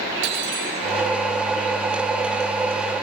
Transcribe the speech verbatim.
(no speech)